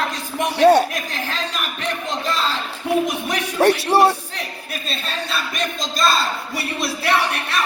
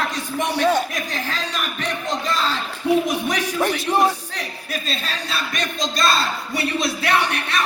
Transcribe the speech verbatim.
darkest moments, yeah. if it had not been for God who was with you when you were sick, if it had not been for God when you was down and out,